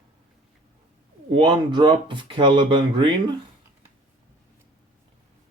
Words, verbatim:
One drop of Caliban green.